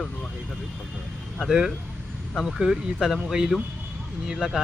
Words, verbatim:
പറയുന്നത് അത് നമുക്ക് ഈ തലമുറയിലും ഇനിയുള്ള